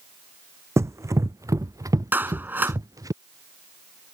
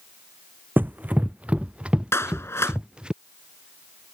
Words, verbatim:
(no speech)